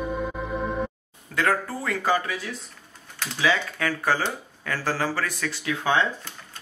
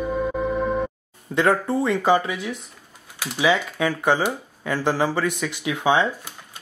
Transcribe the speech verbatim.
There are two ink cartridges, black and color, and the number is sixty-five.